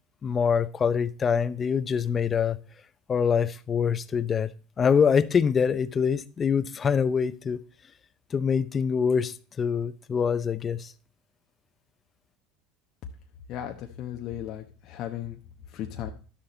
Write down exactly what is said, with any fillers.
more quality time. They would just made uh, our life worse with that. I, w- I think that at least they would find a way to to make things worse to to us, I guess. Yeah, definitely like having free time.